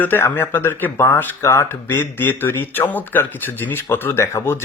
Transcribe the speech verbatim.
আমি আপনাদেরকে বাঁশ কাঠ বেত দিয়ে তৈরি চমৎকার কিছু জিনিসপত্র দেখাবো।